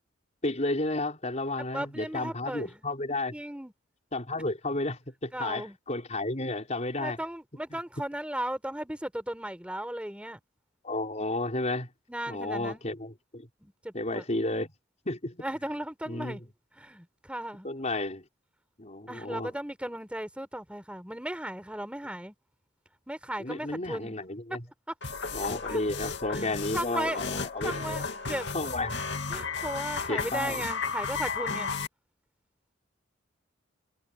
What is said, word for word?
ปิดเลยใช่ไหมครับ แต่ระวังนะ เดแอปเปิล ี๋ใชย่วจไหมครับ? ำ พาเสปิด วิร์ด เข้าไม่ได้ จริง จำ พาสเวิร์ด เข้าไม่ได้ จะเกข่า าย กดขายยังไงอะจำไม่ไดไม่้ ต้อง ไม่ต้องคนนั้นแล้ว ต้องให้พิสูจน์ตัวตนใหม่อีกแล้ว อะไรอย่างเงี้ย อ๋อ ใช่ไหม? นาอ๋อ นขนาดนั้น เค วาย ซี เจ็บปวด เค วาย ซี เลย ใช่ ต้องเริ่มต้นใหม่ อืม ค่ะ ต้นใหม่ อ๋อ อะ เราก็ต้องมีกำลังใจสู้ต่อไปค่ะ มันไม่หายค่ะ เราไม่หาย ไม่ขายก็ไม่ ไม่ขมันาไดม่ทุน หายไปไหนใช่ไหม? อ๋อ ดีครับ สโลแกนนี้ ท่อก็ งไว้ เอา ไทว้ ่องไว้ เจ็บ ท่องไว้ เพราะว่าเขจ็ายบไม่ได้ไง ขายก็ขาดทุนไง